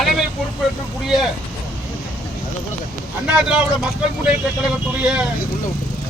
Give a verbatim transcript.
தலைமை பொறுப்பேற்கக்கூடிய அண்ணா திராவிட மக்கள் முன்னேற்ற கழகத்துடைய